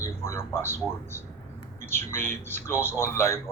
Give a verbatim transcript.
for your passwords, which you may disclose online